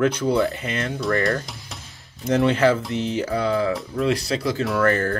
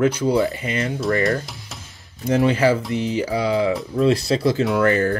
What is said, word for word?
Ritual at Hand, rare. And then we have the uh, really sick looking rare.